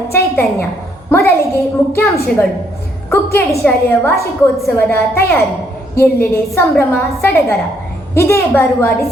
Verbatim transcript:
ಚೈತನ್ಯ. ಮೊದಲಿಗೆ ಮುಖ್ಯಾಂಶಗಳು. ಕುಕ್ಕೇಡಿ ಶಾಲೆಯ ವಾರ್ಷಿಕೋತ್ಸವದ ತಯಾರಿ, ಎಲ್ಲೆಡೆ ಸಂಭ್ರಮ ಸಡಗರ. ಇದೇ ಬರುವ